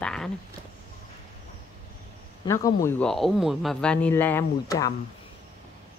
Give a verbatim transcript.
tả này. Nó có mùi gỗ, mùi mà vanilla, mùi trầm.